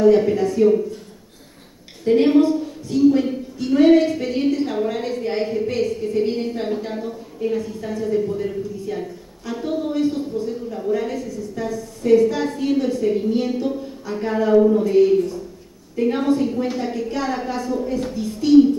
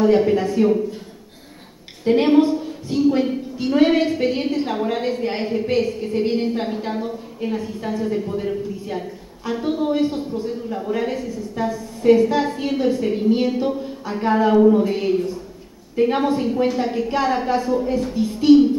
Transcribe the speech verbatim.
de apelación. Tenemos cincuenta y nueve expedientes laborales de A F Pes que se vienen tramitando en las instancias del Poder Judicial. A todos estos procesos laborales se está, se está haciendo el seguimiento a cada uno de ellos. Tengamos en cuenta que cada caso es distinto.